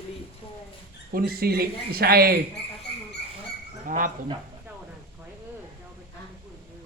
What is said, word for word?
คุณสิริชัยครับผม